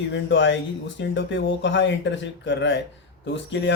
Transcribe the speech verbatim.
window आएगी, उस window पे वो कहाँ इंटरसेक्ट कर रहा है तो उसके लिए